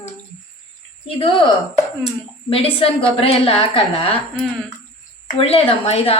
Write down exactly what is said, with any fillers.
ಇದು ಮೆಡಿಸನ್ ಗೊಬ್ಬರ ಎಲ್ಲ ಹಾಕಲ್ಲ, ಒಳ್ಳೇದಮ್ಮ ಇದು